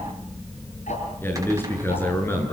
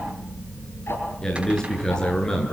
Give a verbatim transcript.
Yet it is because I remember.